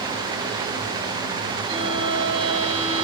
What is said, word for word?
(no speech)